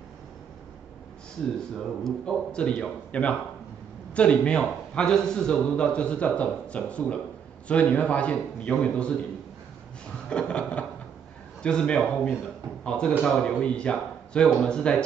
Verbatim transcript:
四十而五度，哦，这里有有没有？这里没有，它就是四十五度到就是到整整数了，所以你会发现你永远都是零，就是没有后面的。好，这个稍微留意一下。所以我们是在